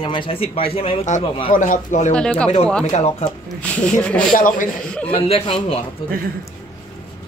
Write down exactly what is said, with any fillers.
ยังไม่ใช้สิทธิ์ใบใช่ไหมเมื่อกี้บอกมาโทษนะครับรอเร็วยังไม่โดนไม่กล้าล็อกครับไม่กล้าล็อกไปไหนมันเลือดข้างหัวครับ